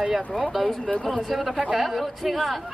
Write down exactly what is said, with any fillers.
가위바위보. 나 요즘 왜 그러지? 해보도록 할까요? 제가